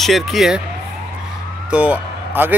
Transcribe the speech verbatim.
Share की है। तो आगे